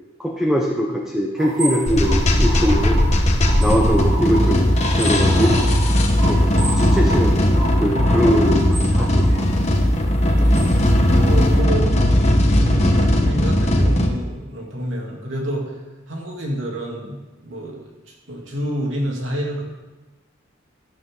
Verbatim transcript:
커피 마시러 같이 캠핑 같은 데 있으면 나와서 이것 좀 배워가지고 지치시는 그런 거 동네는 그래도 한국인들은 뭐 주 우리는 사 일